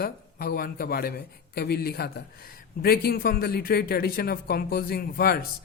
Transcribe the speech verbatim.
भगवान के बारे में कवि लिखा था। Breaking from the literary tradition of composing verse